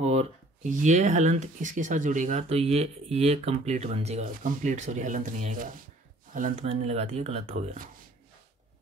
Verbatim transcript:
और ये हलंत इसके साथ जुड़ेगा तो ये ये कंप्लीट बन जाएगा, कंप्लीट सॉरी हलंत नहीं आएगा, हलंत मैंने लगा दिया, गलत हो गया।